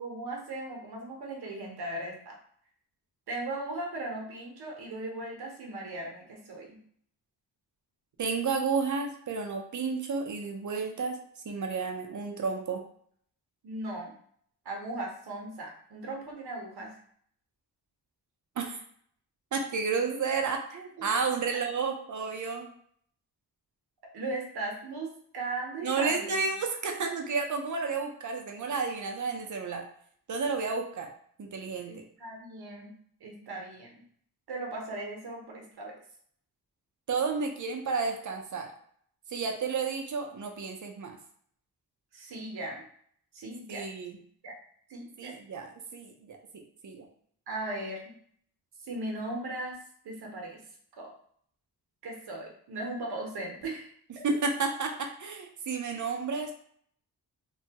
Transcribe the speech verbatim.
¿Cómo hacemos? ¿Cómo hacemos con la inteligente? A ver esta. Tengo aguja, pero no pincho y doy vueltas sin marearme, ¿qué soy? Tengo agujas, pero no pincho y doy vueltas sin marearme. Un trompo. No, agujas, sonza. Un trompo tiene agujas. ¡Qué grosera! Ah, un reloj, obvio. Lo estás buscando y No lo sale. estoy buscando. ¿qué- ¿Cómo lo voy a buscar? Si tengo las adivinanzas en el celular. ¿Dónde lo voy a buscar? Inteligente. Está bien, está bien. Te lo pasaré solo por esta vez. Todos me quieren para descansar. Si ya te lo he dicho, no pienses más. Sí, ya. Sí, ya. Sí, Sí, ya. sí, ya, sí, ya, sí, sí, ya. A ver, si me nombras, desaparezco. ¿Qué soy? No es un papá ausente. Si me nombras,